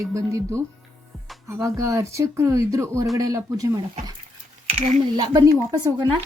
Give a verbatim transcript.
ಬಂದಿದ್ದು. ಆವಾಗ ಅರ್ಚಕರು ಇದ್ರು ಹೊರಗಡೆ ಎಲ್ಲ ಪೂಜೆ ಮಾಡೋಕ್ಕೆ ಇಲ್ಲ. ಬನ್ನಿ ವಾಪಸ್ ಹೋಗೋಣ.